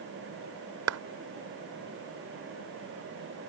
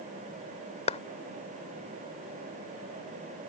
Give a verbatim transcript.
(no speech)